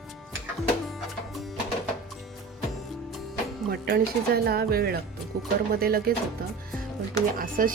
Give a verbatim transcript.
मटण शिजायला वेळ लागतो, कुकरमध्ये लगेच होतं, पण तुम्ही असं